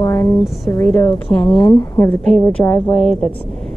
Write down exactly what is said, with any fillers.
One Cerrito Canyon. We have the paver driveway that's